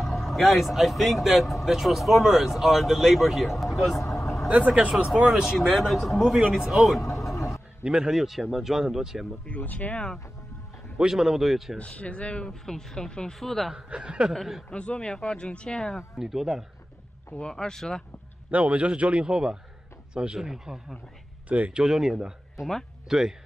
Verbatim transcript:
Guys, I think that the transformers are the labor here, because that's like a transformer machine, man. It's just moving on its own. 你们很有钱吗？赚很多钱吗？有钱啊。为什么那么多有钱？现在很很丰富的，能做棉花挣钱啊。你多大？我二十了。那我们就是九零后吧，算是。九零后，嗯。对，九九年的。我吗？对。